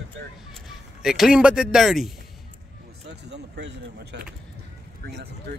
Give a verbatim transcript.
They clean but they're dirty. What sucks is I'm the president, which I bringing us some dirty.